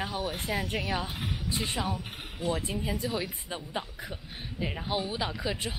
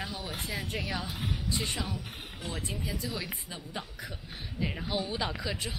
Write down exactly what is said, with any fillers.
然后我现在正要去上我今天最后一次的舞蹈课，对，然后舞蹈课之后